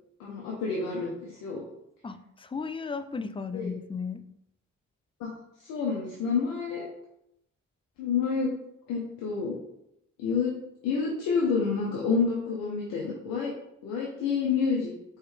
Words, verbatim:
あの、アプリがあるんですよ。あ、そういうアプリがあるんで、ですね。あ、そうなんです。名前、名前、えっと、ユー、YouTube のなんか音楽版みたいな、Y、ワイティー ミュージック